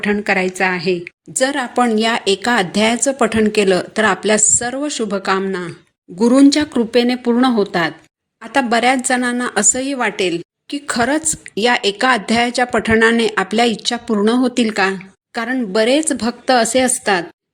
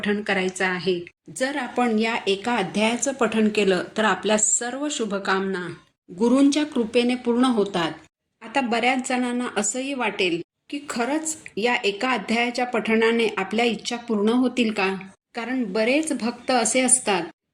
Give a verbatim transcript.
पठण करायचं आहे. जर आपण या एका अध्यायाचं पठण केलं तर आपल्या सर्व शुभकामना गुरूंच्या कृपेने पूर्ण होतात. आता बऱ्याच जणांना असंही वाटेल की खरंच या एका अध्यायाच्या पठणाने आपल्या इच्छा पूर्ण होतील का? कारण बरेच भक्त असे असतात